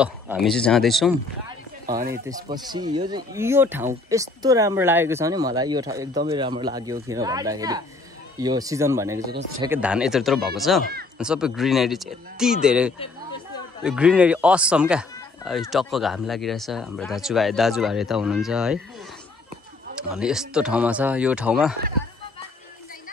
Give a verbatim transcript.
हामी चाहिँ जाँदैछौँ अनि त्यसपछि यो चाहिँ यो ठाउँ यस्तो राम्रो लागेको छ नि मलाई यो ठाउँ एकदमै राम्रो लाग्यो किन भन्दाखेरि यो सिजन भनेको चाहिँ कस्तो छ कि धान यत्रो यत्रो भएको छ अनि सबै ग्रिनरी चाहिँ यति धेरै यो ग्रिनरी असम क्या टक्क घाम लागिरहेछ हाम्रो दाजुभाइ दाजुभाइ यता हुनुहुन्छ है अनि यस्तो ठाउँमा छ यो ठाउँमा